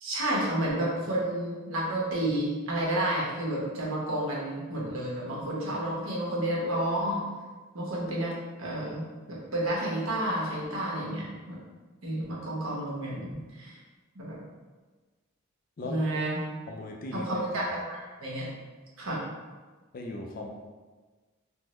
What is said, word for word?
ใช่ค่ะ เหมือนแบบคนนักดนตรี อะไรก็ได้อะ คือแบบจะมากองกันหมดเลย แบบบางคนชอบร้องเพลง บางคนเป็นนักร้อง บางคนเป็นนัก เอ่อ แบบเปิดร้านขายกีตาร์ ขายกีตาร์ อะไรอย่างเงี้ย แบบ เออ มากอง ๆ รวมกัน แล้วแบบ มแล้ว า คอมมิวนิตีทำคไวป ามรู้จักกันใหม่ อะไรเงี้ย ค่ะ ไปอยู่คอม